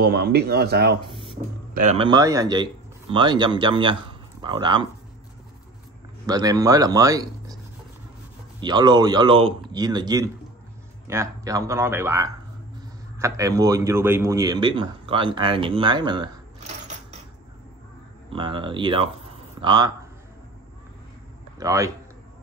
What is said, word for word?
mà không biết nữa là sao. Đây là máy mới nha anh chị, mới một trăm phần trăm nha, bảo đảm. Bên em mới là mới, vỏ lô vỏ lô, zin là zin nha, chứ không có nói bậy bạ. Khách em mua Yorubi mua nhiều em biết mà, có anh ai những máy mà mà gì đâu đó. Rồi